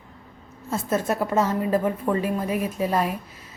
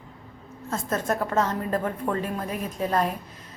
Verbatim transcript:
अस्तरचा कपडा हा मी डबल फोल्डिंगमध्ये घेतलेला आहे